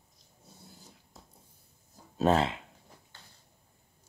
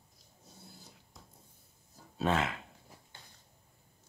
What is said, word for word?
Nah,